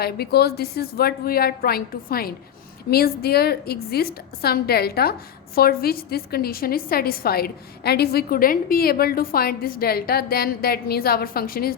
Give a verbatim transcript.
because this is what we are trying to find. Means there exists some delta for which this condition is satisfied, and if we couldn't be able to find this delta, then that means our function is